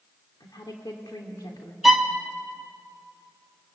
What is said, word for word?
I've had a good dream, gentlemen.